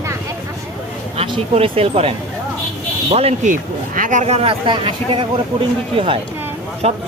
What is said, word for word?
আশি করে সেল করেন? বলেন কি, আগারগাঁও রাস্তায় আশি টাকা করে পুডিং বিক্রি হয়? সব